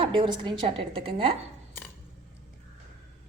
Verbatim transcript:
அப்படியே ஒரு ஸ்க்ரீன்ஷாட் எடுத்துக்கோங்க.